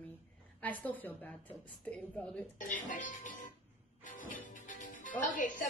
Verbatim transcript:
me. I still feel bad to this day about it. Okay, so